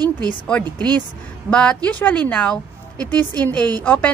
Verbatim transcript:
increase or decrease. But usually now, it is in a open